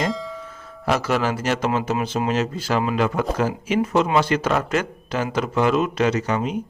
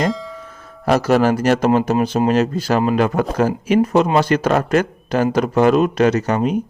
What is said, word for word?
agar nantinya teman-teman semuanya bisa mendapatkan informasi terupdate dan terbaru dari kami.